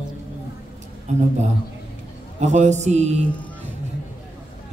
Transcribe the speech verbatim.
Ano ba? Ako si